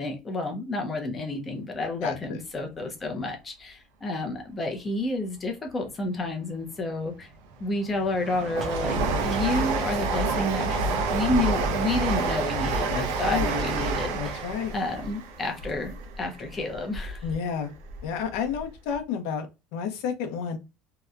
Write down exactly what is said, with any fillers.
thing well, not more than anything, but I love him Exactly. so, so, so much. Um, but he is difficult sometimes, and so we tell our daughter, we're like, "You are the blessing that we knew we didn't know we needed, but God knew we needed, That's right. um, after after Caleb." Yeah. Yeah, I I know what you're talking about. My second one